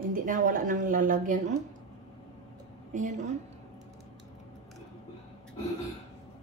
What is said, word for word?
Hindi na wala nang lalagyan, oh. Ayan, oh.